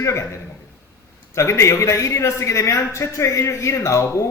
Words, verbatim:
출력이 안 되는 겁니다. 자, 근데 여기다 일을 쓰게 되면 최초의 일, 일은 나오고